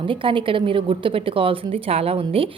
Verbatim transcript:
ఉంది. కానీ ఇక్కడ మీరు గుర్తుపెట్టుకోవాల్సింది చాలా ఉంది.